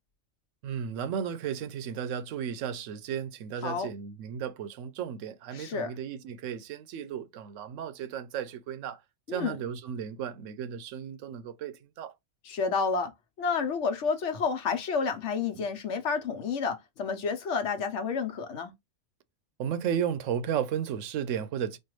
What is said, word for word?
嗯，蓝帽呢可以先提醒大家注意一下时间，请大家好，简明的补充重点，还没统一是，的意见可以先记录，等蓝帽阶段再去归纳，这样呢嗯，流程连贯，每个人的声音都能够被听到。学到了。那如果说最后还是有两派意见是没法儿统一的，怎么决策大家才会认可呢？我们可以用投票分组试点或者